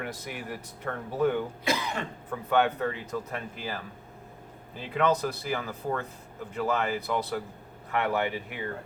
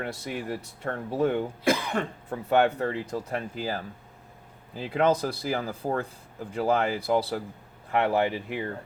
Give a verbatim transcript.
going to see that's turned blue from five thirty till ten p m And you can also see on the fourth of July, it's also highlighted here.